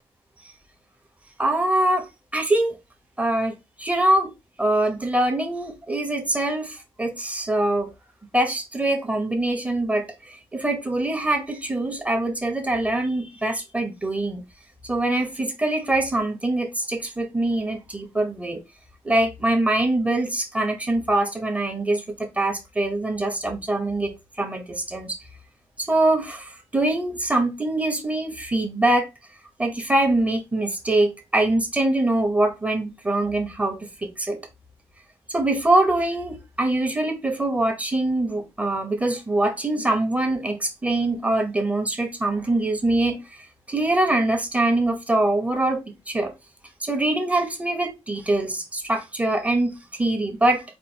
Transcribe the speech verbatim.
Uh, I think uh, you know uh, the learning is itself it's uh, best through a combination. But if I truly had to choose, I would say that I learn best by doing. So when I physically try something, it sticks with me in a deeper way. Like my mind builds connection faster when I engage with the task rather than just observing it from a distance. So doing something gives me feedback. Like if I make mistake, I instantly know what went wrong and how to fix it. So before doing, I usually prefer watching uh, because watching someone explain or demonstrate something gives me a clearer understanding of the overall picture. So reading helps me with details, structure, and theory, but